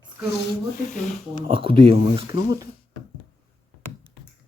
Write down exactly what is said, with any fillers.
Скеровувати телефон. А куди я маю скерувати?